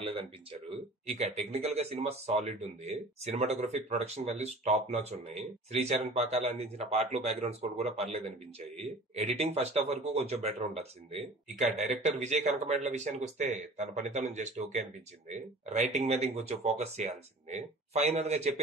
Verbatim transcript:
అనిపించారు. ఇక టెక్నికల్ గా సినిమా సాలిడ్ ఉంది. Cinematography, production values top notch ఉన్నాయి. శ్రీచరణ్ పాకాల అందించిన పాటలు, బ్యాక్గ్రౌండ్ స్కోర్ కూడా పర్లేదు అనిపించాయి. ఎడిటింగ్ ఫస్ట్ హాఫ్ వరకు కొంచెం బెటర్ ఉండాల్సింది. ఇక డైరెక్టర్ విజయ్ కనకమేడల విషయానికి వస్తే తన పనితనం జస్ట్ ఓకే అనిపించింది. రైటింగ్ మీద ఇంకొంచెం ఫోకస్ చేయాల్సింది. ఫైనల్ గా చెప్పే